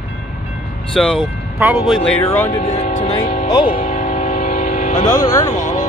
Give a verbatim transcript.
So probably later on tonight. Oh, another Erna model.